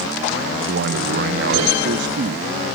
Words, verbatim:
The one is going out at full speed.